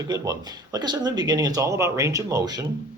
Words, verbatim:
a good one. Like I said in the beginning, it's all about range of motion.